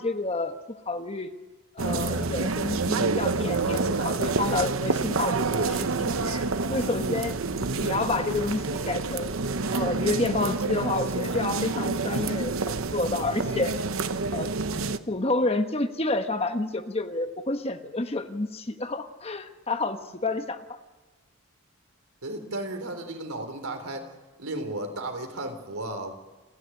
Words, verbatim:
这个不考虑呃我们的其他要点，也不考虑它的微信号码。就首先你要把这个东西改成呃一个电报机的话，我觉得这要非常专业的人做到，而且呃普通人就基本上百分之九十九的人不会选择手机器哦，他好奇怪的想法。呃，但是他的这个脑洞大开令我大为叹服啊！